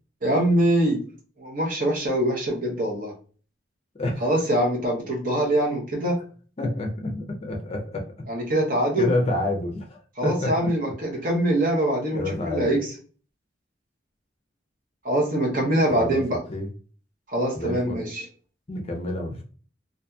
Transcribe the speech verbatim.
يا عمي، وحشة وحشة أوي، وحشة بجد والله. خلاص يا عم، انت بتردها لي يعني وكده. يعني كده كده تعادل. تعادل. خلاص يا عم، نبقى نكمل اللعبة بعدين كده ونشوف مين اللي تعادل. هيكسب. خلاص نبقى نكملها بعدين خلاص بقى. اوكي. خلاص زي تمام الفل. ماشي. نكملها.